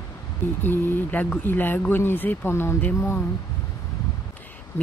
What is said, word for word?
Il, il, a, il a agonisé pendant des mois. Hein.